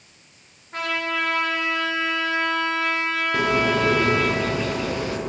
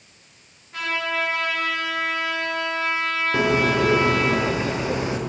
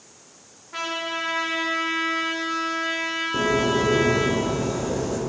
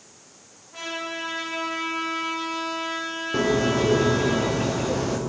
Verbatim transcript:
(no speech)